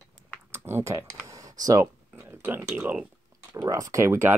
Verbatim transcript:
Okay, so it's going to be a little rough. Okay, we got